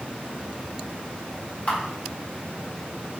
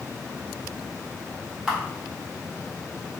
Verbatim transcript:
(no speech)